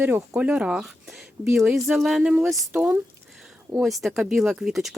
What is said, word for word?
В чотирьох кольорах. Білий з зеленим листом. Ось така біла квіточка